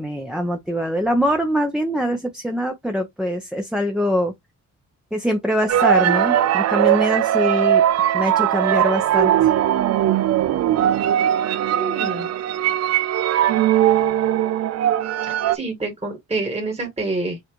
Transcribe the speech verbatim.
me ha motivado. El amor más bien me ha decepcionado, pero pues es algo que siempre va a estar, ¿no? En cambio, el miedo sí me ha hecho cambiar bastante. Sí, te, co- te- en esa te,